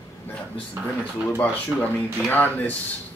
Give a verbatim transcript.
Now, Mister Bennett, so what about you? I mean, beyond this